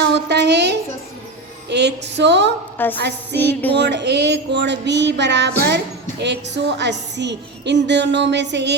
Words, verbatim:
होता है एक सौ अस्सी। कोण ए कोण बी बराबर एक सौ अस्सी। इन दोनों में से एक